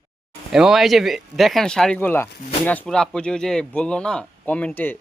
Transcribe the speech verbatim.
মামা এই যে দেখেন শাড়িগুলা দিনাজপুর আপু যে বললো না কমেন্টে